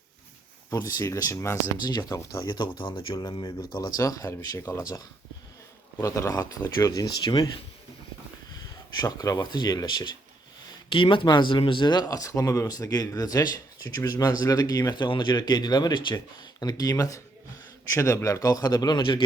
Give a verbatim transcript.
Burada isə yerləşir mənzilimizin yataq otağı. Yataq otağında görülən möbil qalacaq, hər bir şey qalacaq. Burada rahatlıqla gördüyünüz kimi uşaq kravatı yerləşir. Qiymət mənzilimizdə açıqlama bölməsində qeyd ediləcək. Çünki biz mənzillərdə qiyməti ona görə qeyd eləmirik ki, yəni qiymət düşə də bilər, qalxa da bilər, ona görə